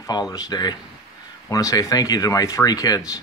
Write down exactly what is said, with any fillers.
Father's Day. I want to say thank you to my three kids.